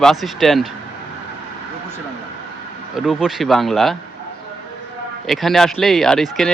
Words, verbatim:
bus stand রূপসী বাংলা রূপসী বাংলা এখানে আসলেই আর স্ক্রিনে